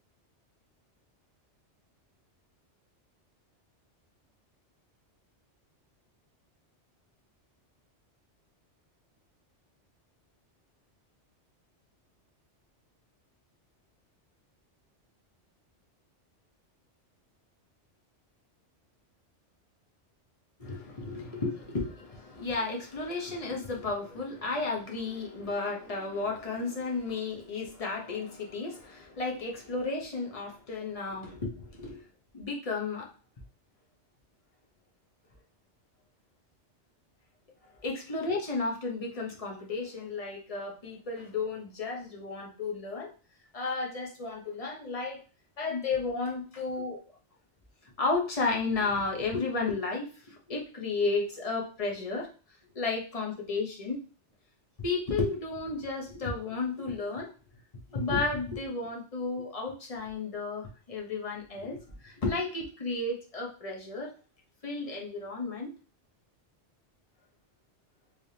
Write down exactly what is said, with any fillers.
Yeah, exploration is the powerful. I agree, but uh, what concerns me is that in cities, like exploration often uh, become exploration often becomes competition. Like uh, people don't just want to learn, uh, just want to learn. Like uh, they want to outshine uh, everyone life. It creates a pressure like competition. People don't just uh, want to learn, but they want to outshine the everyone else. Like it creates a pressure filled environment.